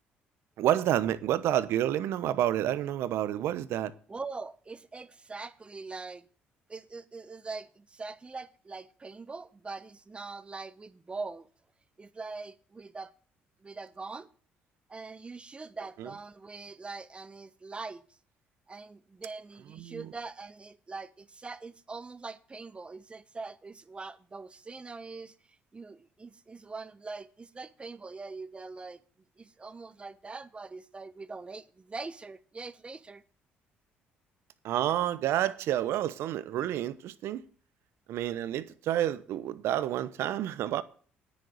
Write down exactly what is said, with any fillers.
What's that, man? What's that, girl? Let me know about it. I don't know about it. What is that? Well, it's exactly like it, it, it's like exactly like like paintball, but it's not like with balls. It's like with a with a gun, and you shoot that Hmm? gun with like, and it's lights, and then you shoot Oh, that, and it like exact. It's almost like paintball. It's exact. It's what those sceneries. You it's it's one of like it's like paintball. Yeah, you got like it's almost like that, but it's like with a la- laser. Yeah, it's laser. oh, gotcha. Well, something really interesting. I mean, I need to try th- that one time. About.